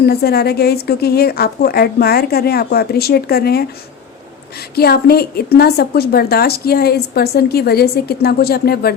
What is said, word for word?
नज़र आ रहा है गाइस, क्योंकि ये आपको एडमायर कर रहे हैं, आपको अप्रिशिएट कर रहे हैं कि आपने इतना सब कुछ बर्दाश्त किया है, इस पर्सन की वजह से कितना कुछ आपने